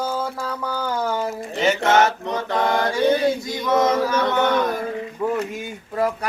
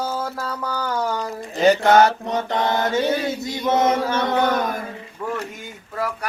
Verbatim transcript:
আমার একাত্মতার এই জীবন আমার বহি প্রকাশ